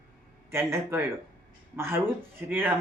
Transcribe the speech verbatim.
त्यांना कळलं. मग हळूच श्रीराम